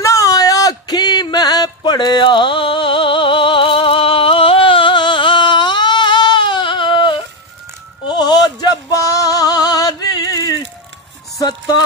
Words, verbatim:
ना आखी मैं पढ़िया ओ जब्बारी सता